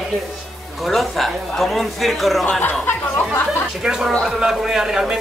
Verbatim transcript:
Coloza, como un circo romano. Si quieres formar parte de la comunidad realmente